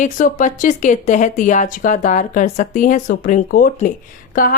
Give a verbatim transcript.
एक सौ पच्चीस के तहत याचिका दायर कर सकती है। सुप्रीम कोर्ट ने कहा